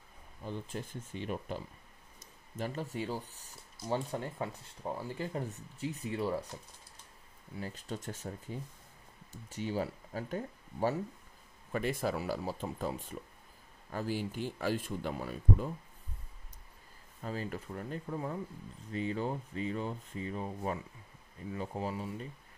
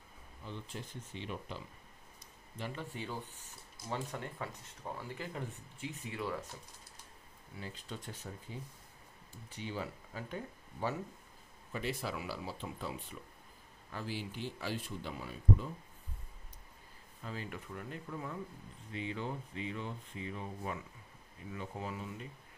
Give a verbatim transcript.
అది వచ్చేసి zero term. దాంట్లో జీరోస్ వన్స్ అనేవి కన్సిస్ట్ కావు, అందుకే ఇక్కడ జీ జీరో రాసాం. నెక్స్ట్ వచ్చేసరికి జీ వన్ అంటే వన్ ఒకటేసారి ఉండాలి మొత్తం టర్మ్స్లో. అవి ఏంటి అది చూద్దాం మనం ఇప్పుడు. అవేంటో చూడండి. ఇప్పుడు మనం జీరో జీరో జీరో వన్, ఇందులో ఒక వన్ ఉంది,